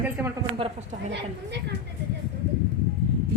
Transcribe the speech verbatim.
ಕೆಲಸ ಮಾಡ್ಕೊಂಡು ಬರ ಫಸ್ಟ್